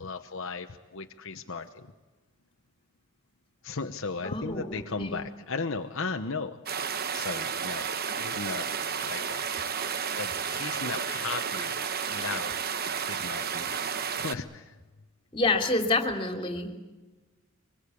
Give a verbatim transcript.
of Life with Chris Martin. So I think that Oh, they come okay. back. I don't know. Ah, no. Sorry, no, it's not like that. But he's not happy without Chris Martin. Yeah, she is definitely.